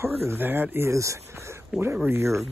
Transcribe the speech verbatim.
Part of that is whatever you're